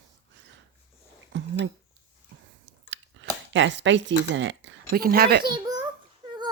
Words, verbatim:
Yeah, spicy's in it. We can have it.